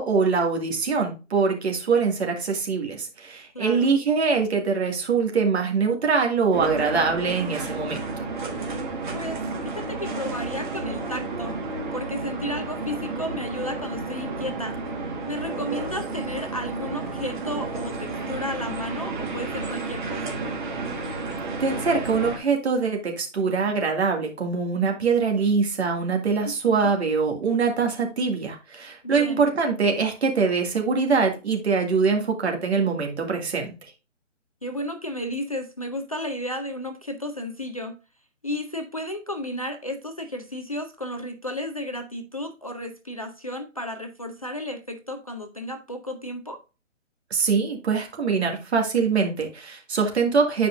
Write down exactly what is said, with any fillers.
o la audición, porque suelen ser accesibles. Claro. Elige el que te resulte más neutral o agradable en ese momento. Pues fíjate que probaría con el tacto, porque sentir algo físico me ayuda cuando estoy inquieta. ¿Me recomiendas tener algún objeto o textura a la mano o puede ser cualquier cosa? Ten cerca un objeto de textura agradable, como una piedra lisa, una tela suave o una taza tibia. Lo Bien. importante es que te dé seguridad y te ayude a enfocarte en el momento presente. Qué bueno que me dices, me gusta la idea de un objeto sencillo. ¿Y se pueden combinar estos ejercicios con los rituales de gratitud o respiración para reforzar el efecto cuando tenga poco tiempo? Sí, puedes combinar fácilmente. Sostén tu objeto